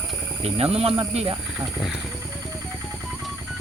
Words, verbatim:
പിന്നെ ഒന്നും വന്നിട്ടില്ല.